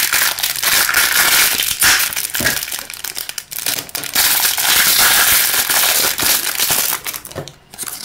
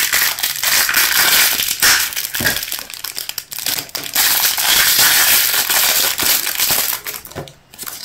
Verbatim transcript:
(no speech)